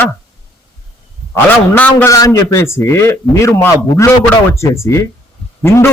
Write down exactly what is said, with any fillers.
అలా ఉన్నాం కదా అని చెప్పేసి మీరు మా గుడిలో కూడా వచ్చేసి హిందూ